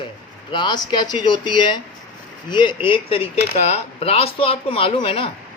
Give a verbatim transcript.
Brass क्या चीज़ होती है? ये एक तरीके का, ब्रास तो आपको मालूम है ना,